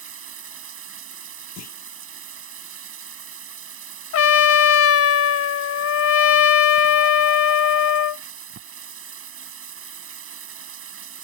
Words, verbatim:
(no speech)